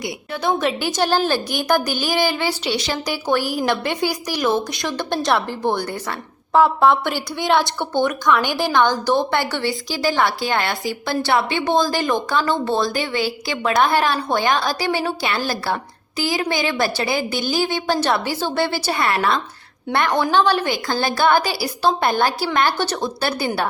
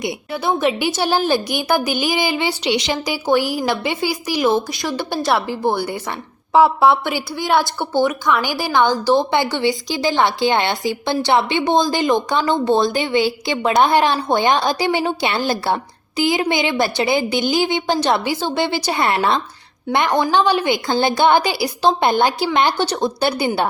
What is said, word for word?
ਜਦੋਂ ਗੱਡੀ ਚੱਲਣ ਲੱਗੀ ਤਾਂ ਦਿੱਲੀ ਰੇਲਵੇ ਸਟੇਸ਼ਨ ਤੇ ਕੋਈ ਨੱਬੇ ਫੀਸਦੀ ਲੋਕ ਸ਼ੁੱਧ ਪੰਜਾਬੀ ਬੋਲਦੇ ਸਨ। ਪਾਪਾ ਪ੍ਰਿਥਵੀ ਰਾਜ ਕਪੂਰ ਖਾਣੇ ਦੇ ਨਾਲ ਦੋ ਪੈਗ ਵਿਸਕੀ ਦੇ ਲਾ ਕੇ ਆਇਆ ਸੀ। ਪੰਜਾਬੀ ਬੋਲਦੇ ਲੋਕਾਂ ਨੂੰ ਬੋਲਦੇ ਵੇਖ ਕੇ ਬੜਾ ਹੈਰਾਨ ਹੋਇਆ ਅਤੇ ਮੈਨੂੰ ਕਹਿਣ ਲੱਗਾ, ਤੀਰ ਮੇਰੇ ਬਚੜੇ, ਦਿੱਲੀ ਵੀ ਪੰਜਾਬੀ ਸੂਬੇ ਵਿੱਚ ਹੈ ਨਾ? ਮੈਂ ਉਹਨਾਂ ਵੱਲ ਵੇਖਣ ਲੱਗਾ ਅਤੇ ਇਸ ਤੋਂ ਪਹਿਲਾਂ ਕਿ ਮੈਂ ਕੁਝ ਉੱਤਰ ਦਿੰਦਾ